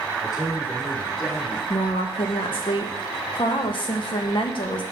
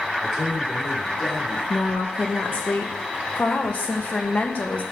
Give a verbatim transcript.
I told you to lay down. No, I could not sleep, for I was suffering mentally.